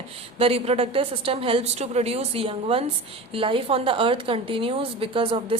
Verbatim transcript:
The reproductive system helps to produce young ones. Life on the earth continues because of this